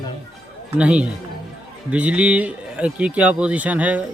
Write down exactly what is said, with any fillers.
नहीं है। बिजली की क्या पोजीशन है